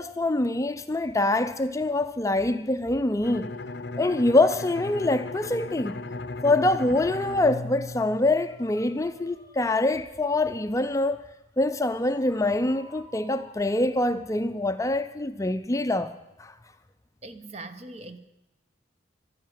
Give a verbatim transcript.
For me, it's my dad switching off light behind me, and he was saving electricity for the whole universe. But somewhere it made me feel carried for even now. When someone remind me to take a break or drink water, I feel greatly loved. Exactly.